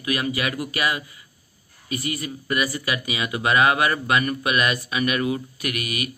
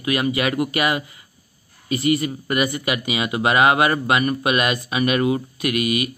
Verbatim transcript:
तो हम जेड को क्या इसी से प्रदर्शित करते हैं, तो बराबर one plus under root three